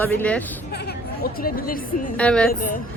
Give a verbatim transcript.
Olabilir. Oturabilirsiniz. Evet. Dedi.